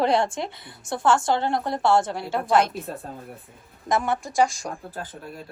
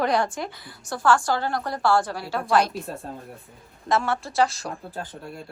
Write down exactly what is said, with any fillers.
করে আছে, so first order না করলে পাওয়া যাবে না। এটা হোয়াইট পিস আছে আমার কাছে, দাম মাত্র চারশো, মাত্র চারশো টাকা।